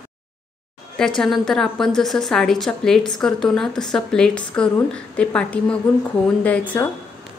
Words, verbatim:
त्याच्यानंतर आपण जसं साडीच्या प्लेट्स करतो ना तसं प्लेट्स करून ते पाठीमागून खोवून द्यायचं.